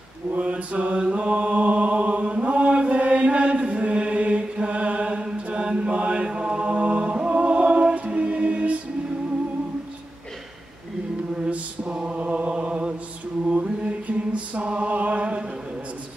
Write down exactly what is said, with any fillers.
Words alone are vain and vacant, and my heart is mute in response to aching silence.